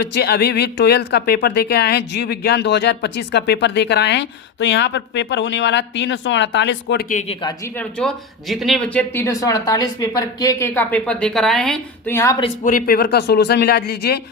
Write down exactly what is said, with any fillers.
बच्चे अभी भी ट्वेल्थ का पेपर देकर आए हैं, जीव विज्ञान दो हज़ार पच्चीस का पेपर देकर आए हैं, तो यहाँ पर पेपर होने वाला तीन सौ अड़तालीस कोड के के का। जी बच्चों, जितने बच्चे तीन सौ अड़तालीस पेपर के के का पेपर देकर आए हैं, तो यहाँ पर इस पूरे पेपर का सोल्यूशन मिला लीजिए।